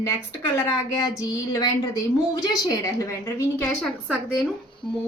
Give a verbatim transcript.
next colour ਆ ਗਿਆ ਜੀ ਲਵੈਂਡਰ ਦੇ, ਮੂਵ ਜੇ ਸ਼ੇਡ ਹੈ, ਲਵੈਂਡਰ ਵੀ ਨਹੀਂ ਕਹਿ ਸਕਦੇ ਇਹਨੂੰ,